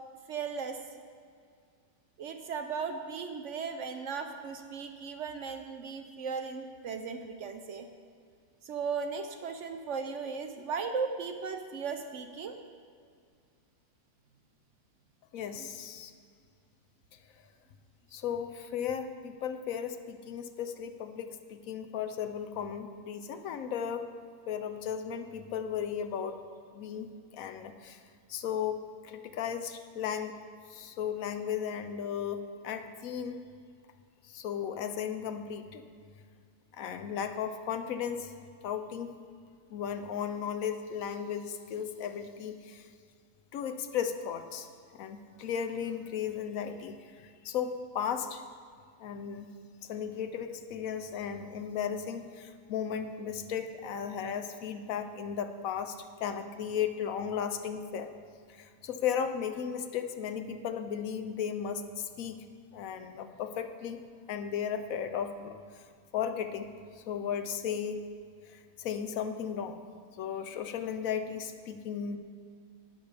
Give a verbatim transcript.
fearless. It's about being brave enough to speak even when we fear in present, we can say. So, next question for you is why do people fear speaking? Yes. So fear people fear speaking, especially public speaking, for several common reasons, and uh, fear of judgment. People worry about being and so criticized lang so language and uh, and seen so as incomplete and lack of confidence, doubting one on knowledge, language skills, ability to express thoughts and clearly increase anxiety. So, past and so negative experience and embarrassing moment, mistake as has feedback in the past can create long lasting fear. So, fear of making mistakes, many people believe they must speak and uh, perfectly, and they are afraid of forgetting. So, words say saying something wrong. So, social anxiety, speaking